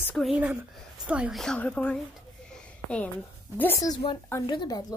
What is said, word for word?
screen. I'm slightly colorblind. And this is what under the bed looks